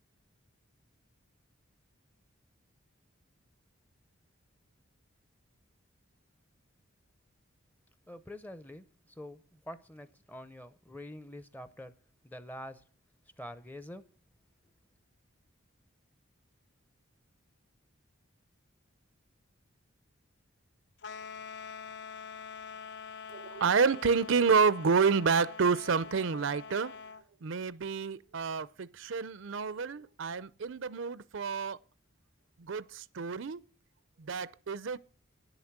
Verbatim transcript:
Uh, precisely. So, what's next on your reading list after The Last Stargazer? I am thinking of going back to something lighter, maybe a fiction novel. I'm in the mood for good story that isn't